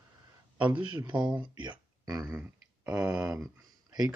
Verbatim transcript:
Um, this is Paul. Yeah. Mm-hmm. Um, hey,